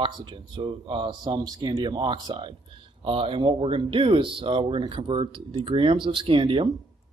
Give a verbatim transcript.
oxygen, so uh, some scandium oxide. Uh, and what we're going to do is uh, we're going to convert the grams of scandium